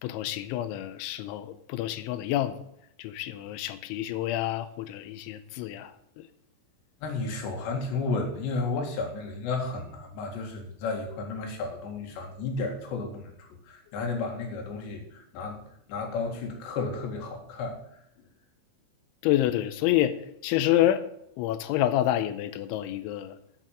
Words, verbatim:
不同形状的石头，不同形状的样子，就是有小貔貅呀，或者一些字呀。对，那你手还挺稳的，因为我想那个应该很难吧，就是你在一块那么小的东西上，你一点错都不能出，你还得把那个东西拿拿刀去刻的特别好看。对对对，所以其实我从小到大也没得到一个